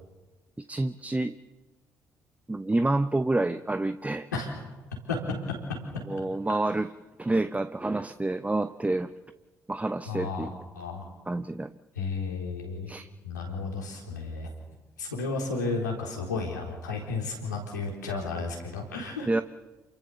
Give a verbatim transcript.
いちにちにまんぽぐらい歩いてもう回るメーカーと話して回って、まあ、話してっていうあ感じになる。ー、えー、なるほどっすね。それはそれでなんかすごいあの大変そうなと言っちゃうとあれですけど。で